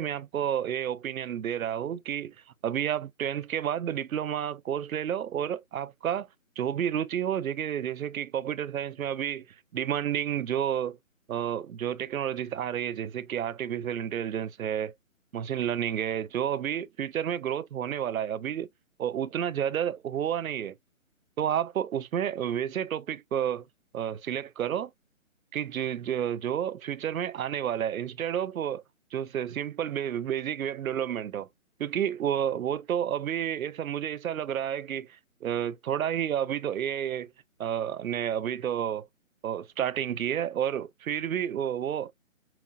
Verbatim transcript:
मैं आपको ये ओपिनियन दे रहा हूँ कि अभी आप टेंथ के बाद डिप्लोमा कोर्स ले लो और आपका जो भी रुचि हो जैसे जैसे कि कंप्यूटर साइंस में अभी डिमांडिंग जो अ, जो टेक्नोलॉजीज आ रही है जैसे कि आर्टिफिशियल इंटेलिजेंस है, मशीन लर्निंग है, जो अभी फ्यूचर में ग्रोथ होने वाला है अभी अ, उतना ज्यादा हुआ नहीं है। तो आप उसमें वैसे टॉपिक सिलेक्ट करो कि ज, ज, जो फ्यूचर में आने वाला है इंस्टेड ऑफ जो सिंपल बे, बेसिक वेब डेवलपमेंट हो, क्योंकि वो, वो तो अभी ऐसा मुझे ऐसा लग रहा है कि अ, थोड़ा ही अभी तो ए ने अभी तो स्टार्टिंग की है और फिर भी वो, वो